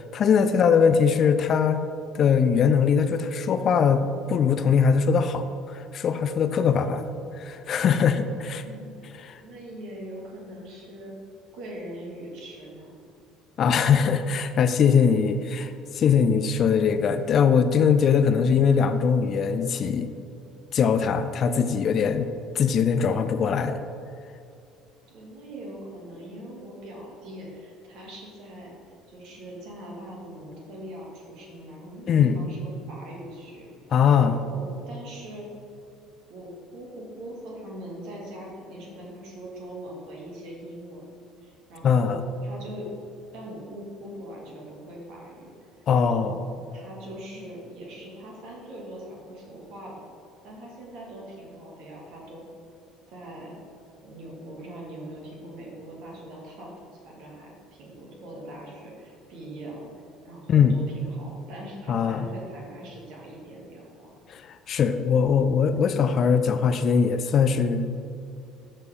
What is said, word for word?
他现在最大的问题是他的语言能力，他就他说话不如同龄孩子说的好，说话说的磕磕巴巴的。那也有可能是贵人语迟呢。啊，啊，谢谢你，谢谢你说的这个，但我真的觉得可能是因为两种语言一起教他，他自己有点自己有点转换不过来。对，那也有可能，因为我表弟他是在就是加拿大的蒙特利尔出生，然后那个地方嗯，是个法语区，然啊，后但是我姑姑姑父他们在家肯定是跟他说中文和一些英文，然后啊，他就，但我姑姑父完全不会法语，然后哦，他就是也是他三岁多才会说话吧。但他现在都挺好的呀，他都在纽，我不知道你有没有听过美国有个大学叫 Tufts，反正还挺不错的大学毕业了，然后都嗯，挺好的，但是他三啊。岁才开始讲一点点话。是我我我我小孩儿讲话时间也算是